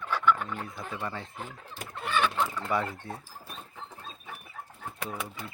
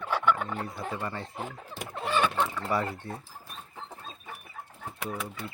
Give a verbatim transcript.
আমি নিজ হাতে বানাইছি বাঁশ দিয়ে। তো